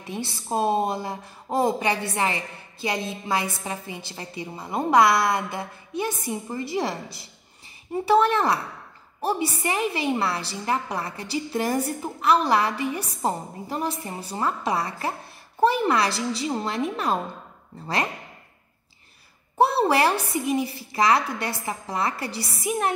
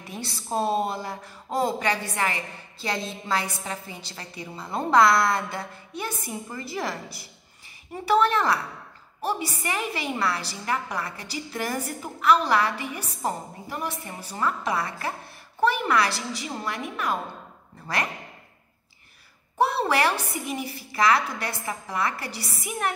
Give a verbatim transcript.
tem escola, ou para avisar que ali mais para frente vai ter uma lombada e assim por diante. Então, olha lá, observe a imagem da placa de trânsito ao lado e responda. Então, nós temos uma placa com a imagem de um animal, não é? Qual é o significado desta placa de sinalização?